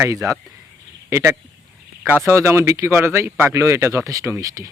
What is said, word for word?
শাহী জাত। এটা কাঁচাও যেমন বিক্রি করা যায়, পাকলেও এটা যথেষ্ট মিষ্টি।